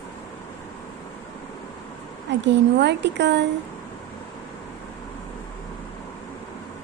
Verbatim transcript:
again vertical,